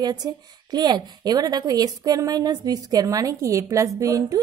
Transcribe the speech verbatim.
আছে। ক্লিয়ার? এবারে দেখো এ স্কোয়ার মাইনাস বি স্কোয়ার মানে কি এ প্লাস বি ইন্টু